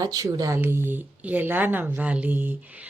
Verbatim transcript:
చూడాలి, ఎలా నవ్వాలి,